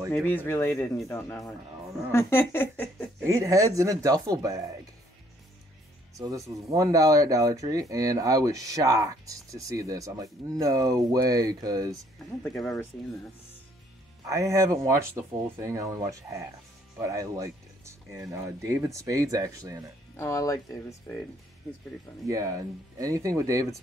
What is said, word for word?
Maybe he's related and you don't know it. I don't know. Eight heads in a duffel bag. So this was one dollar at Dollar Tree, and I was shocked to see this. I'm like, no way, because... I don't think I've ever seen this. I haven't watched the full thing. I only watched half, but I liked it. And uh, David Spade's actually in it. Oh, I like David Spade. He's pretty funny. Yeah, and anything with David